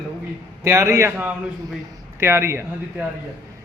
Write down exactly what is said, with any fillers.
ਰਹੂਗੀ ਤਿਆਰੀ ਆ ਸ਼ਾਮ ਨੂੰ ਸ਼ੂ ਬਈ ਤਿਆਰੀ ਆ ਹਾਂਜੀ ਤਿਆਰੀ ਆ